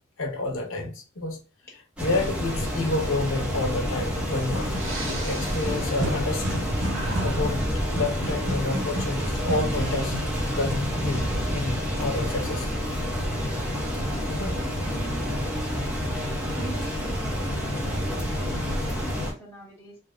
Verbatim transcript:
at all the times because where its ego problem all the time when experience or understand about the threatening opportunities all matters than in other success. So nowadays